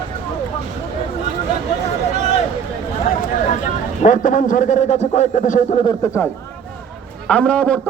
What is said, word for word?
বর্তমান সরকারের কাছে কয়েকটা বিষয় তুলে ধরতে চাই। আমরা